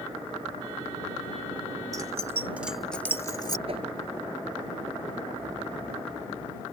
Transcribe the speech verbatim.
(no speech)